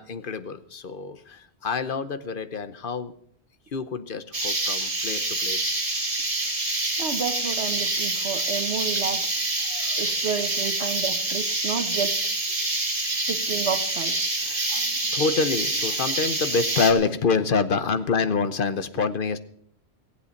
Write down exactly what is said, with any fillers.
incredible. So I love that variety and how you could just hop from place to place. Yeah, that's what I'm looking for. A more relaxed exploration kind of trip, not just ticking off sites. Totally. So sometimes the best travel experience are the unplanned ones and the spontaneous